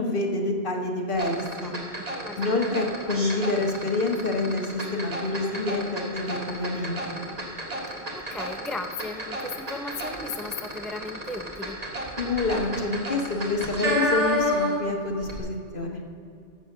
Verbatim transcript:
vede dettagli diversi. Inoltre condividere esperienze rende il sistema più resiliente al deterioramento. Ok, grazie. Queste informazioni mi sono state veramente utili. Nulla, non c'è di che, se dovessi aver bisogno sono qui a tua disposizione.